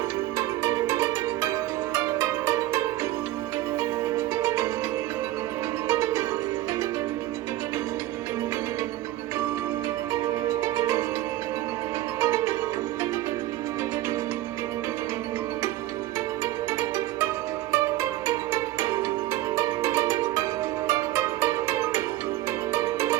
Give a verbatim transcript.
(no speech)